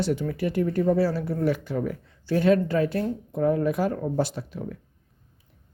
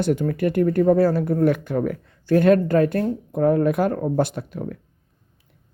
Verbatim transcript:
আছে, তুমি ক্রিয়েটিভিটিভাবে অনেকগুলো লিখতে হবে। ফ্রি হ্যান্ড রাইটিং করার লেখার অভ্যাস থাকতে হবে।